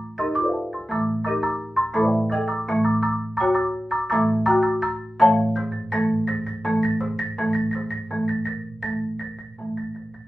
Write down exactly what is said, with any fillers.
(no speech)